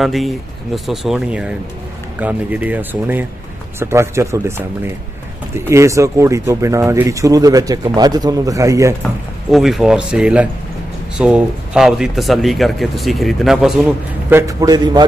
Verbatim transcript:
दी दोस्तों सोहनी है, गन जिहड़े सोहने स्ट्रक्चर तुहाडे सामने है। तो इस घोड़ी तो बिना जिहड़ी शुरू दे विच एक मझ तुहानूं दिखाई है वो भी फॉर सेल है। सो आपदी तसल्ली करके तुसीं खरीदना पशु नूं। पिठ पुड़े दी मझ